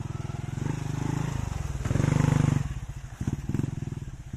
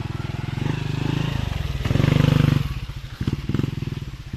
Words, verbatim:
(no speech)